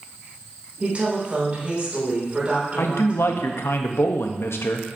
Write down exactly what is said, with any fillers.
He telephoned hastily for Doctor I Martin. do like your kind of bowling, mister.